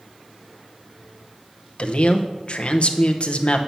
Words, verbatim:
The meal transmutes his map